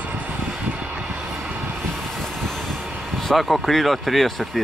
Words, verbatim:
Svako krilo trideset litara.